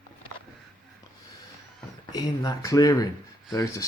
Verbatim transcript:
In that clearing, there is the